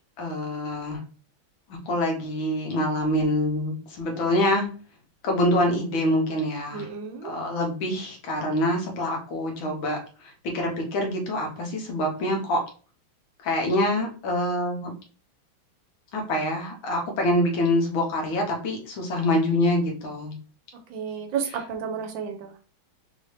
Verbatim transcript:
Eee, aku lagi ngalamin sebetulnya kebuntuan ide mungkin ya, Mhm. eee, lebih karena setelah aku coba pikir-pikir gitu apa sih sebabnya kok kayaknya, eee, apa ya, aku pengen bikin sebuah karya tapi susah majunya gitu. Oke, terus apa yang kamu rasain tuh?